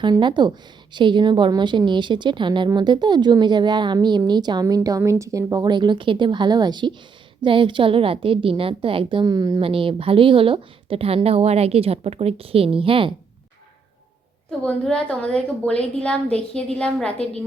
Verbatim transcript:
ঠান্ডা তো সেই জন্য বড়মশাই নিয়ে এসেছে, ঠান্ডার মধ্যে তো জমে যাবে। আর আমি এমনি চাউমিন টাউমিন চিকেন পকোড়া এগুলো খেতে ভালোবাসি। যাই হোক চলো, রাতে ডিনার তো একদম মানে ভালোই হলো, তো ঠান্ডা হওয়ার আগে ঝটপট করে খেয়ে নিই। হ্যাঁ তো বন্ধুরা, তোমাদেরকে বলেই দিলাম, দেখিয়ে দিলাম রাতের ডিনার